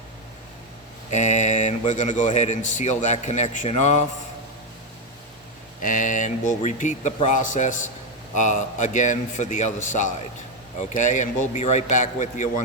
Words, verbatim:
And we're going to go ahead and seal that connection off. And we'll repeat the process uh, again for the other side. Okay, and we'll be right back with you once